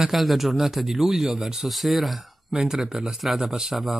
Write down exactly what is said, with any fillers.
Una calda giornata di luglio, verso sera, mentre per la strada passava